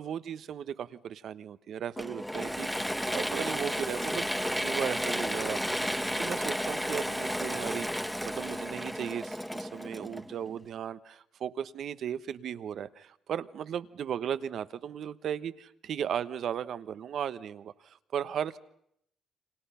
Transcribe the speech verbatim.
वो चीज़ से मुझे काफ़ी परेशानी होती है और ऐसा भी लगता है कि अब पता नहीं हो क्या है, मतलब वो ऐसा ही हो रहा है। तो मैं सोचता हूँ कि अब हमारी मतलब मुझे नहीं चाहिए इस इस समय ऊर्जा, वो ध्यान, फ़ोकस नहीं चाहिए, फिर भी हो रहा है। पर मतलब जब अगला दिन आता है तो मुझे लगता है कि ठीक है, आज मैं ज़्यादा काम कर लूँगा, आज नहीं होगा। पर हर